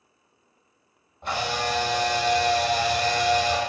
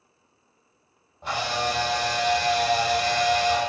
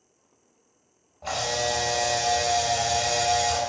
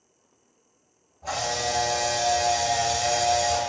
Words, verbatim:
(no speech)